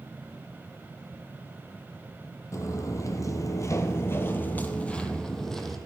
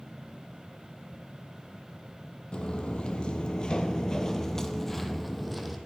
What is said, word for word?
(no speech)